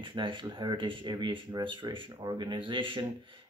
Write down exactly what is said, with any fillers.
International Heritage Aviation Restoration Organization